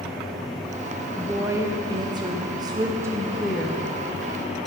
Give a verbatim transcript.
Boyd answered, swift and clear.